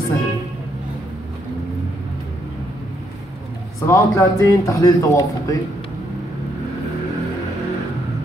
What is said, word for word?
سبعة وثلاثين تحليل توافقي.